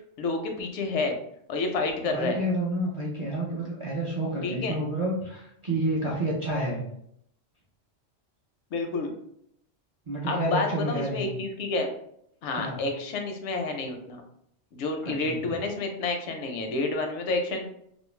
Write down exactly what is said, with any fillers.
लोगों के पीछे है और ये फाइट कर रहा वही है। कह रहा हूँ ना, वही कह रहा हूँ कि मतलब ऐसे शो करते ठीक हैं कि है, ओवरऑल कि ये काफी अच्छा है, बिल्कुल। बट अब खैर बात एक्चुअल में बताऊं है इसमें नहीं। एक चीज की क्या है। हाँ, हाँ। एक्शन इसमें है नहीं उतना। जो अच्छा। रेड टू है ना, इसमें इतना एक्शन नहीं है। रेड वन में तो एक्शन